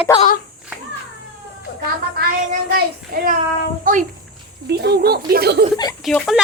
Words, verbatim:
Ito oh. Magkapatayan yan guys. Hello. Oy, bitugo, bitugo. Joke lang.